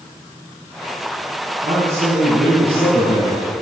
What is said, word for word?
I haven't seen any videos of it.